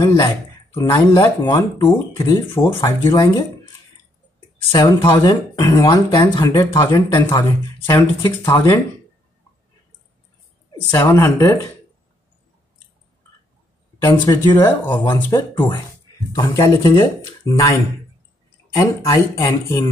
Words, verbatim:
Nine lakh, तो nine lakh one two three four five zero आएंगे। Seven thousand one ten hundred thousand ten thousand seventy six thousand seven hundred, tense पे zero है और once पे to है, तो हम क्या लिखेंगे nine, N I N in